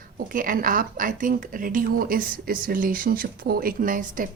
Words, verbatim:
okay, and आप I think ready हो इस इस रिलेशनशिप को एक नए स्टेप